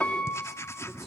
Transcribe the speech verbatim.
(no speech)